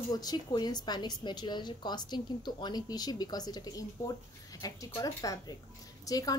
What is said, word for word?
বলছি Korean স্প্যানিক্স ম্যাটেরিয়ালের costing কিন্তু অনেক বেশি, বিকজ এটা একটা ইম্পোর্ট অ্যাক্টিভ করা ফ্যাব্রিক, যে কারণে